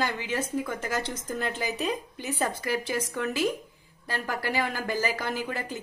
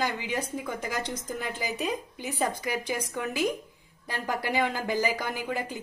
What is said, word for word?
నా వీడియోస్ ని కొత్తగా చూస్తున్నట్లయితే ప్లీజ్ సబ్స్క్రైబ్ చేసుకోండి. దాని పక్కనే ఉన్న బెల్ ఐకాన్ ని కూడా క్లిక్